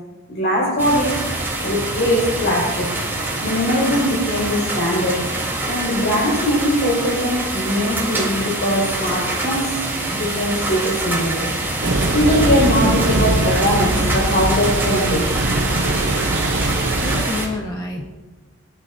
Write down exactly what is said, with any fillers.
Glass bottles replaced plastic. Minimalism became the standard. And brands many focus on mainstream because smartphones became sales symbol. People care not about performance but how they feel. All right.